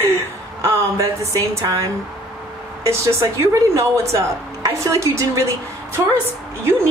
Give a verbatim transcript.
um, but at the same time, it's just like, you already know what's up. I feel like you didn't really, Taurus, you need